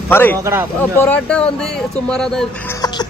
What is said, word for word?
പൊറോട്ട വന്ന് സുമാറാ